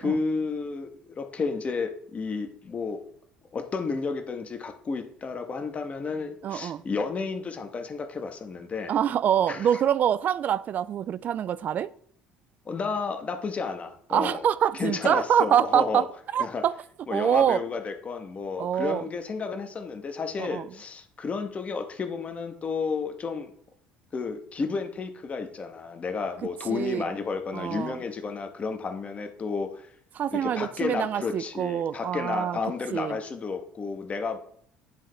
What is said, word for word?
그렇게 이제 이 뭐 어떤 능력이든지 갖고 있다라고 한다면은 어, 어. 연예인도 잠깐 생각해 봤었는데 아, 어, 너 그런 거 사람들 앞에 나서서 그렇게 하는 거 잘해? 어, 나 나쁘지 않아. 어, 아, 괜찮았어. 어, 뭐 영화 어. 배우가 됐건 뭐 어. 그런 게 생각은 했었는데 사실 어. 그런 쪽이 어떻게 보면은 또 좀 그 기브 앤 테이크가 있잖아. 내가 뭐 그치. 돈이 많이 벌거나 어. 유명해지거나 그런 반면에 또 사생활도 침해당할 수 있고 밖에 나 아, 마음대로 그치. 나갈 수도 없고 내가